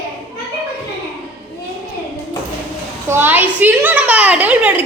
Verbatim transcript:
So I see no number devil